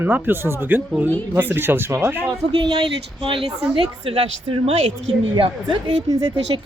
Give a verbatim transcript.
Ne yapıyorsunuz bugün? Bu nasıl bir çalışma var? Bugün Yaylacık Mahallesi'nde kısırlaştırma etkinliği yaptık. Hepinize teşekkür